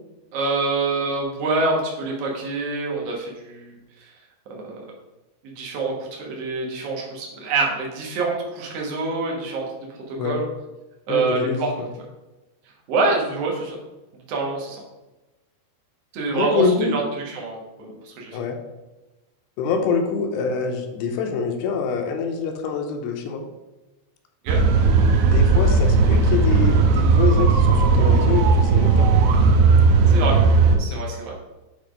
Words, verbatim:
Heu, ouais, un petit peu les paquets, on a fait du, heu, les différents coutres les différents choses ah, les différentes couches réseau, les différents types de protocoles, Ouais. Ouais, les heu, les topologies, ports qu'on quoi. fait. Ouais, c'est ouais, c'est ça, littéralement, c'est ça. C'est Moi, pour vraiment, le c'était une coup introduction, hein, pour pour ce que j'ai fait. Ouais. Bah, moi, pour le coup, heu, j des fois, je m'amuse bien à analyser la trame réseau de chez moi. OK. Des fois, ça se peut qu'il y ait des des voisins qui sont sur ton réseau et que tu le sais même pas. C'est vrai, c'est vrai, c'est vrai.